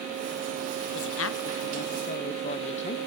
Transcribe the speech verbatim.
This is after the stage rotation.